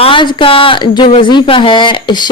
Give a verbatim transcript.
आज का जो वजीफा है